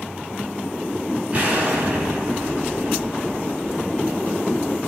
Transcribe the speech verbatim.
(no speech)